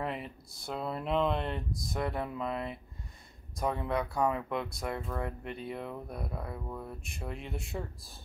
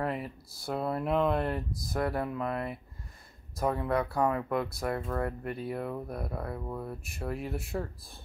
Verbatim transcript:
Right, so I know I said in my talking about comic books I've read video that I would show you the shirts.